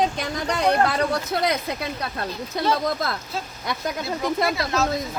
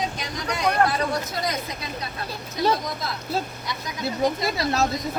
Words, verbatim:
Canada এই বারো বছরে সেকেন্ড কাঁঠাল, বুঝছেন বাবু আপা? একটা কাঁঠাল কিনছিলাম